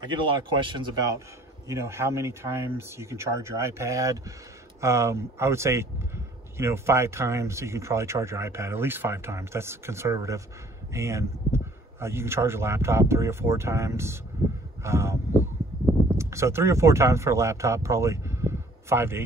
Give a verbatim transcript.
I get a lot of questions about, you know, how many times you can charge your iPad. Um, I would say, you know, five times you can probably charge your iPad, at least five times. That's conservative. And uh, you can charge a laptop three or four times. Um, so three or four times for a laptop, probably five to eight.